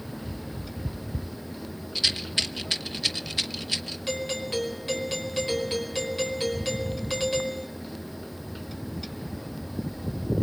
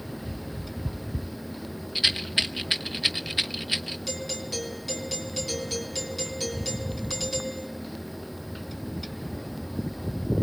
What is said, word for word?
(no speech)